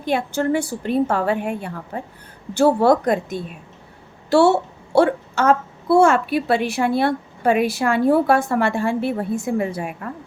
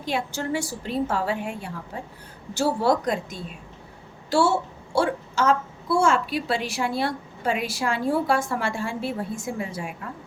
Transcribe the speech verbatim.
कि एक्चुअल में supreme power है यहाँ पर जो वर्क करती है, तो और आपको आपकी परेशानियाँ परेशानियों का समाधान भी वहीं से मिल जाएगा।